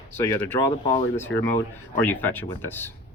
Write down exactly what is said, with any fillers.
So you either draw the paw like this hero mode, or you fetch it with this.